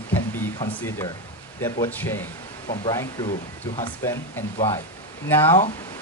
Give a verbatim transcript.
can be considered. They both change from bridegroom to husband and wife. Now,